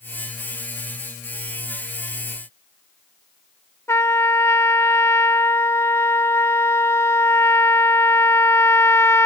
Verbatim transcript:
(no speech)